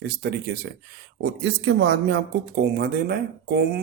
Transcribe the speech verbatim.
इस तरीके से। और इसके बाद में आपको कोमा देना है। कोमा